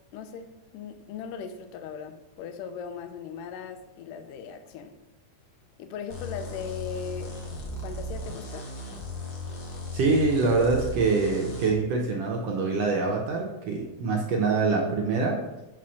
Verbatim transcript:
no sé, no lo disfruto la verdad. Por eso veo más animadas y las de acción. Y por ejemplo las de fantasía, ¿te gustan? Sí, la verdad es que quedé impresionado cuando vi la de Avatar, que más que nada la primera.